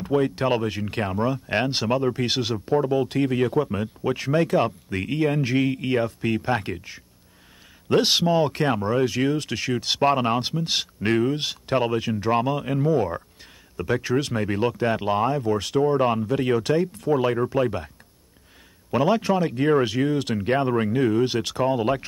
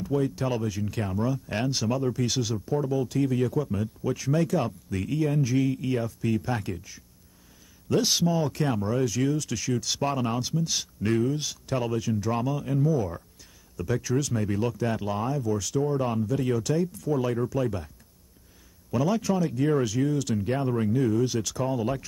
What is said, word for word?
weight television camera, and some other pieces of portable T V equipment which make up the E N G E F P package. This small camera is used to shoot spot announcements, news, television drama, and more. The pictures may be looked at live or stored on videotape for later playback. When electronic gear is used in gathering news, it's called electronic